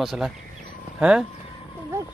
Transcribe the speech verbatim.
मसला है?